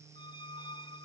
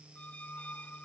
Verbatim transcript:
(no speech)